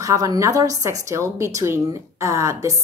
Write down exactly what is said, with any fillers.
have another sextile between uh, the